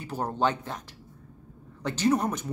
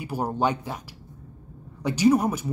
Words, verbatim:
people are like that. Like, do you know how much more